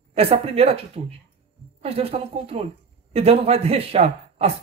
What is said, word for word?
Essa é a primeira atitude. Mas Deus está no controle. E Deus não vai deixar as